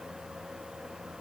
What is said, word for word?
(no speech)